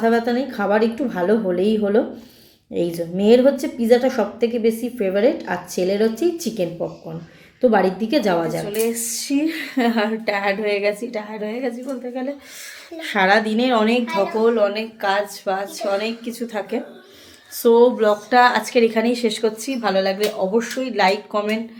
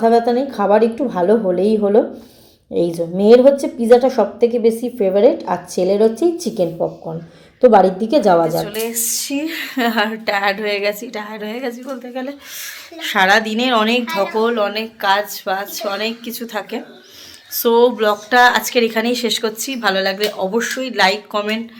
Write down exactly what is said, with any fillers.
মাথা ব্যথা নেই, খাবার একটু ভালো হলেই হলো। এই যে মেয়ের হচ্ছে পিজাটা সব থেকে বেশি ফেভারিট, আর ছেলের হচ্ছে চিকেন পপকর্ন। তো বাড়ির দিকে যাওয়া যায়। চলে এসেছি আর টায়ার্ড হয়ে গেছি, টায়ার্ড হয়ে গেছি বলতে গেলে সারা দিনের অনেক ধকল, অনেক কাজ বাজ, অনেক কিছু থাকে। সো ব্লগটা আজকের এখানেই শেষ করছি। ভালো লাগলে অবশ্যই লাইক কমেন্ট